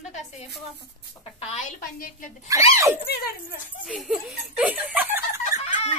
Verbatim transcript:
కాసేపు ఒక టాయిల్ పని చేయట్లేదు.